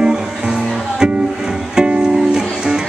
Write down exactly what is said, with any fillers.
(no speech)